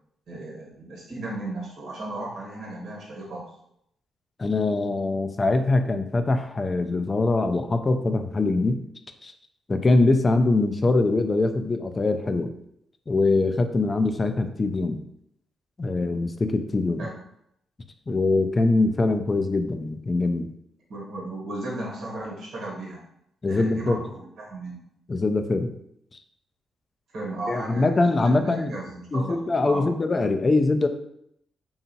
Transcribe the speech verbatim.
آه، الاستيك ده منين نفسه؟ عشان دورت عليه هنا جنبها مش لاقيه خالص. انا ساعتها كان فتح آه، جزاره ابو حطب، فتح محل جديد، فكان لسه عنده المنشار اللي بيقدر ياخد بيه القطعيه الحلوه، وخدت من عنده ساعتها التيبيون، آه، ستيك التيبيون، وكان فعلا كويس جدا، كان جميل. و- و- والزبده نفسها بقى اللي بتشتغل بيها آه، الزبده دي برضه فرن، بتتاخد منين؟ الزبده فرن. فعلا اه يعني عامة انتاج عامة انتاج زبده او اه زبده بقري، اي زبده